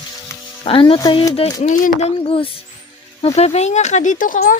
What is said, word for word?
Paano tayo da ngayon, Dan Gus? Mapapahinga ka dito ka, oh.